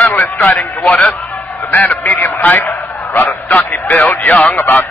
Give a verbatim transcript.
colonel is striding toward us. The man of medium height, rather stocky build, young, about